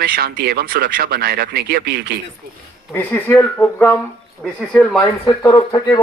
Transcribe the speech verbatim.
में शांति एवं सुरक्षा बनाए रखने की अपील की। बीसीसीएल प्रोग्राम बीसीसीएल माइंडसेट तरफ থেকে